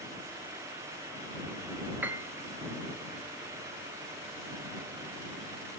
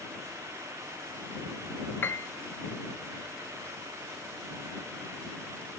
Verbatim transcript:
(no speech)